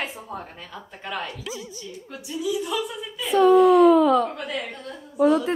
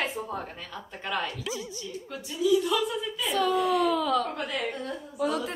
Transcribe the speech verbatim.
ソファーがねあったからいちいちこっちに移動させて、そうここで踊って